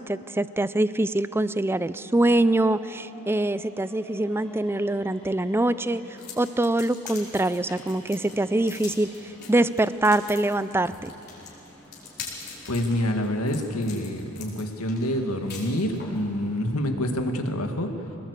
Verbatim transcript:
se, se te hace difícil conciliar el sueño, eh, se te hace difícil mantenerlo durante la noche, o todo lo contrario, o sea, como que se te hace difícil despertarte, levantarte. Pues mira, la verdad es que en cuestión de dormir no me cuesta mucho trabajo,